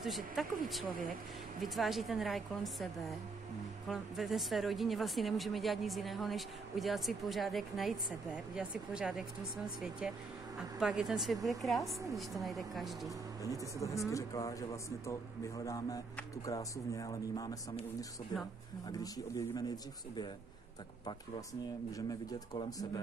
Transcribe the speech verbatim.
Protože takový člověk vytváří ten ráj kolem sebe, kolem, ve, ve své rodině vlastně nemůžeme dělat nic jiného, než udělat si pořádek, najít sebe, udělat si pořádek v tom svém světě a pak je ten svět bude krásný, když to najde každý. Lení, ty jsi to hezky hmm. řekla, že vlastně to my hledáme tu krásu v ně, ale my ji máme sami uvnitř v sobě. No, no, a když ji objevíme nejdřív v sobě, tak pak vlastně můžeme vidět kolem sebe.